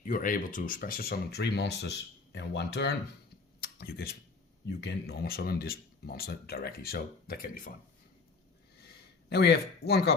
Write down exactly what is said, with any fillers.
you're able to special summon three monsters in one turn. You can you can normal summon this monster directly, so that can be fun. Then we have one copy